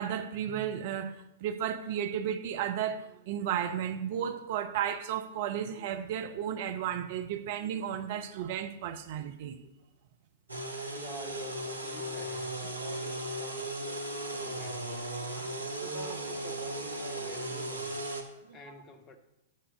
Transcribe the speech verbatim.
other prefer, uh, prefer creativity, other environment. Both co- types of college have their own advantage depending on the student's personality. Yeah, you're totally right. The college life is romantic because it versatile, valuable, and comfortable.